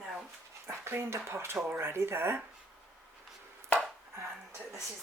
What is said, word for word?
Now I've cleaned the pot already there, and this is